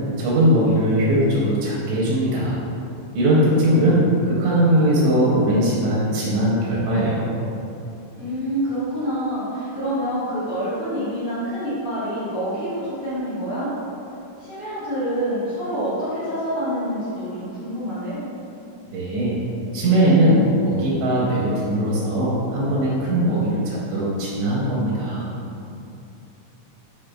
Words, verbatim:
적은 먹이를 효율적으로 자게 해줍니다. 이런 특징들은 극한 환경에서 오랜 시간 지난 결과예요. 음, 그렇구나. 그러면 그 넓은 입이나 큰 이빨이 먹이 부족 때문인 거야? 심해어들은 서로 어떻게 찾아 다니는지도 좀 궁금하네. 네, 심해에는 먹이가 배에 드물러서 한 번에 큰 먹이를 잡도록 진화한 겁니다.